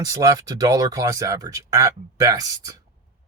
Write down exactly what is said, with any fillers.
left to dollar cost average at best.